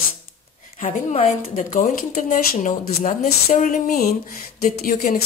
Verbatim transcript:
Have in mind that going international does not necessarily mean that you can